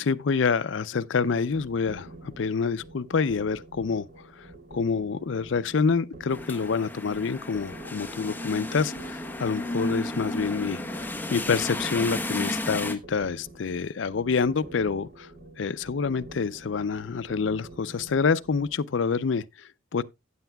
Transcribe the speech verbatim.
Sí, voy a acercarme a ellos, voy a a pedir una disculpa y a ver cómo cómo, eh, reaccionan. Creo que lo van a tomar bien, como como tú lo comentas. A lo mejor es más bien mi mi percepción la que me está ahorita, este, agobiando, pero, eh, seguramente se van a arreglar las cosas. Te agradezco mucho por haberme pue